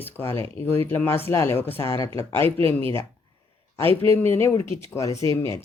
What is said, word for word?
వేసుకోవాలి. ఇగో ఇట్లా మసలాలి ఒకసారి, అట్లా ఐ ఫ్లేమ్ మీద ఐ ఫ్లేమ్ మీదనే ఉడికించుకోవాలి సేమియా.